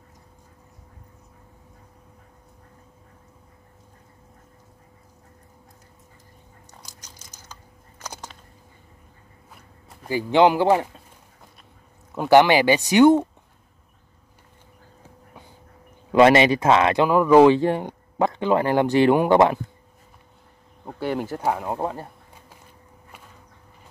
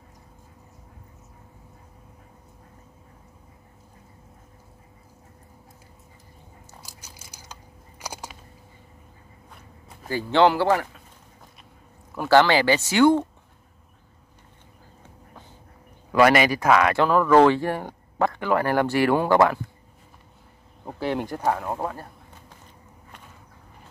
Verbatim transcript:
Gầy nhom các bạn ạ. Con cá mè bé xíu. Loại này thì thả cho nó rồi chứ bắt cái loại này làm gì đúng không các bạn? Ok, mình sẽ thả nó các bạn nhé.